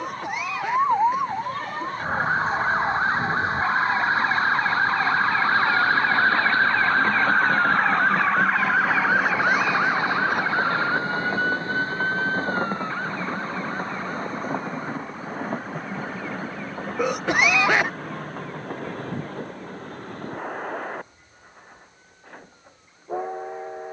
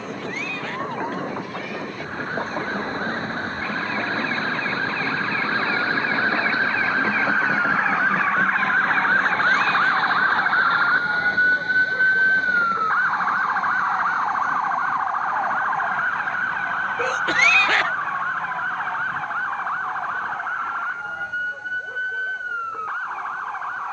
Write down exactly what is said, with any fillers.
(no speech)